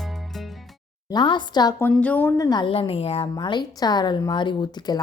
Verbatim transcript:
லாஸ்ட்டாக கொஞ்சோண்டு நல்லெண்ணெயை மலைச்சாரல் மாதிரி ஊற்றிக்கலாம்.